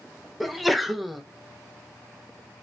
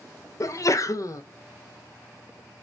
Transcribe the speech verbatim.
(no speech)